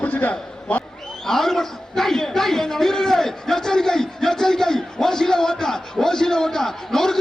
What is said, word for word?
எச்சரிக்கை எச்சரிக்கை ஓசில ஓட்டா ஓசில ஓட்டா